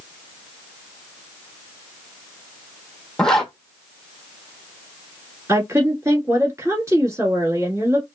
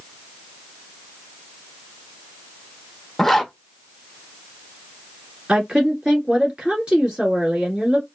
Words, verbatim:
I couldn't think what had come to you so early, and you look